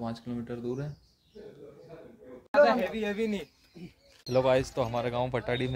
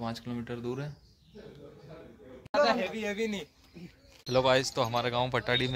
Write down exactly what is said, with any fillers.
पाँच किलोमीटर दूर है। हेवी हेवी नहीं। चलो गाइस, तो हमारे गांव पटाड़ी में